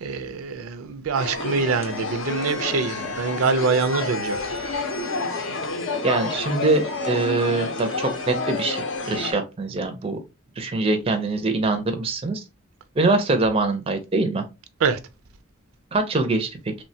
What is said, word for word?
Ee, bir aşkımı ilan edebildim ne bir şey. Ben galiba yalnız öleceğim. Yani şimdi e, tabii çok net de bir şey giriş yaptınız, yani bu düşünceye kendinizi inandırmışsınız. Üniversite zamanındaydı değil mi? Evet. Kaç yıl geçti peki?